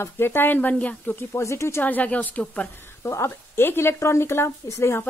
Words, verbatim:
अब केटायन बन गया क्योंकि पॉजिटिव चार्ज आ गया उसके ऊपर। तो अब एक इलेक्ट्रॉन निकला, इसलिए यहाँ पर